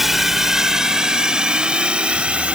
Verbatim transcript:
(no speech)